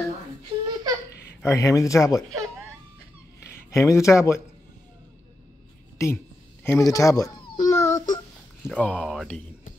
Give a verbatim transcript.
All right, hand me the tablet. Hand me the tablet. Dean, hand me the tablet. Mom. Oh, Dean.